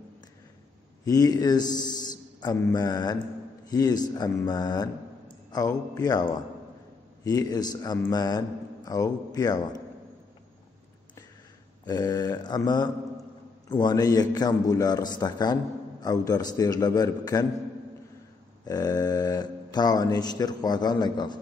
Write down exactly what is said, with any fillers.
He is a man. He is a man. أو پیاوە. He is a man. أو پیاوە. ئەمە وانەی یەکەم بوو لە ڕستەکان. ئەو دەرستێژ لەبەر بکەن. تاوانێکی تر خواتان لەگەڵ.